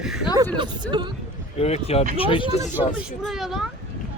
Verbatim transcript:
Ne yapıyorsun? Evet ya bir çay içmemiz lazım. Buraya lan.